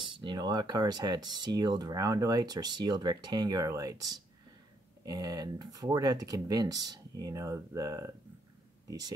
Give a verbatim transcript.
You know, a lot of cars had sealed round lights or sealed rectangular lights, and Ford had to convince, you know, the these